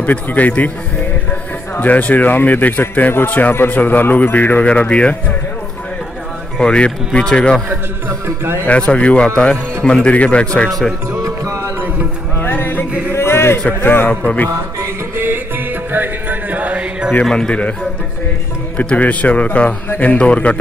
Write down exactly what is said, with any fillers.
स्थापित की गई थी। जय श्री राम। ये देख सकते हैं कुछ यहाँ पर श्रद्धालुओं की भीड़ वगैरह भी है और ये पीछे का ऐसा व्यू आता है मंदिर के बैक साइड से, तो देख सकते हैं आप। अभी ये मंदिर है पितृवेश्वर का, इंदौर का।